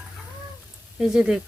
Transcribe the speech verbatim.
এই যে দেখুন